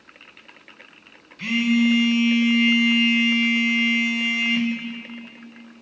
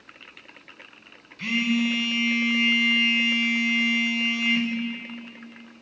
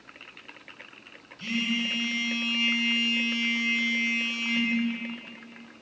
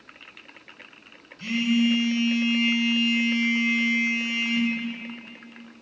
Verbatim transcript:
(no speech)